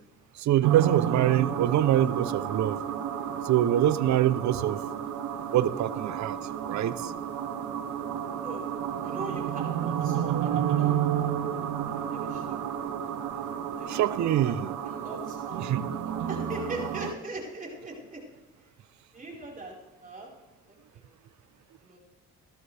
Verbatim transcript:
So the person was marrying was not married because of love. So we were just married because of what the partner had, right? No, you know you can love someone and you know maybe shock. Maybe Shock me. you love someone. Do you know that? Uh, okay. No.